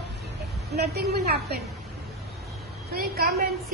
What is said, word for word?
nothing will happen. So you come and see.